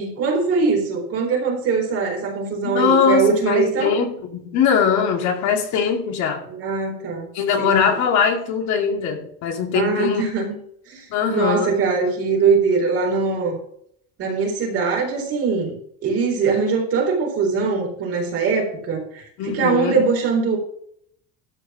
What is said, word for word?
E quando foi isso? Quando que aconteceu essa, essa confusão aí? Foi a Nossa, última faz eleição? tempo. Não, já faz tempo já. Ah, tá. Ainda Entendi. morava lá e tudo ainda. Faz um Ah, tempinho. tá. Nossa, Aham. cara, que doideira. Lá no, na minha cidade, assim, eles arranjam tanta confusão com- nessa época, ficavam um Uhum. debochando